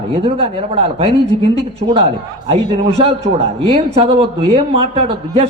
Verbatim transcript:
ఎదురుగా నిలబడాలి, పైనుంచి కిందికి చూడాలి, ఐదు నిమిషాలు చూడాలి, ఏం చదవద్దు, ఏం మాట్లాడొద్దు, జస్ట్